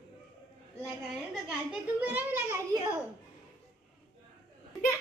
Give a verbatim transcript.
लगाने तो गाल पे तुम मेरा भी लगा दियो।